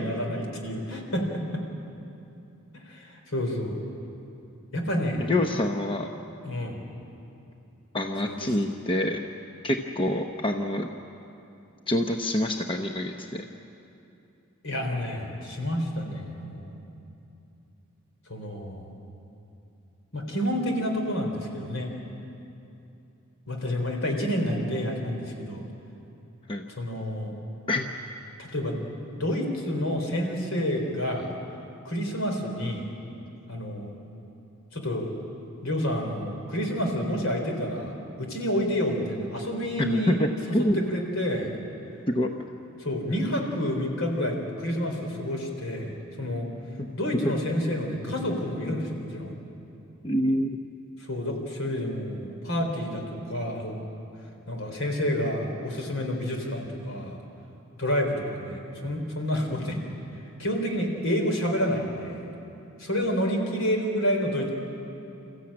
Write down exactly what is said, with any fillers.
ならないっていうそうそうやっぱね。りょうさんは、うん。あの、あっちに行って、結構、あの、上達しましたから、にかげつで。いやあのねしましたね。あのそのまあ基本的なとこなんですけどね。私もやっぱりいちねんなんであれなんですけど、はい。その例えばドイツの先生がクリスマスにあのちょっとりょうさんあのクリスマスもし空いてたらうちにおいでよみたいな遊びに誘ってくれて、すごい。そうにはくみっかぐらいクリスマスを過ごして、そのドイツの先生の、ね、家族もいるんですよもちろん。うん。そうだからそれでもパーティーだとかなんか先生がおすすめの美術館とかドライブとかねそん、そんなのね基本的に英語喋らないんでそれを乗り切れるぐらいのドイツ